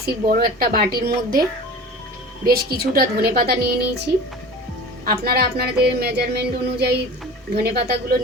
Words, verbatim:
বড় একটা বাটির মধ্যে বেশ কিছুটা ধনেপাতা নিয়ে নিয়েছি। আপনারা আপনাদের মেজারমেন্ট অনুযায়ী ধনেপাতাগুলো